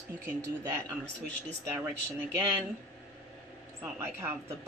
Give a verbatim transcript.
You can do that. I'm going to switch this direction again. I don't like how the